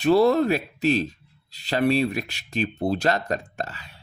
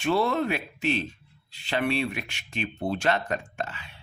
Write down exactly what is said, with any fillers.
जो व्यक्ति शमी वृक्ष की पूजा करता है